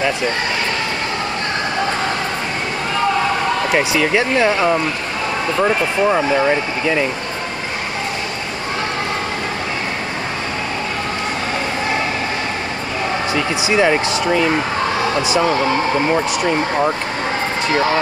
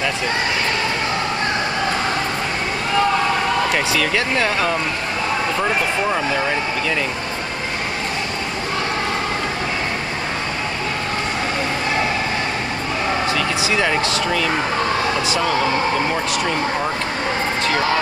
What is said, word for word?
That's it. Okay, so you're getting the, um, the vertical forearm there right at the beginning. So you can see that extreme, on some of them, the more extreme arc to your arm.